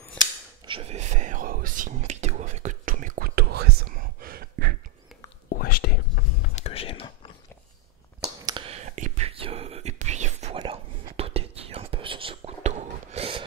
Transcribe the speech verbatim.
Je vais faire aussi une vidéo avec tous mes couteaux récemment eu ou achetés que j'aime. Et puis, euh, et puis voilà, tout est dit un peu sur ce couteau.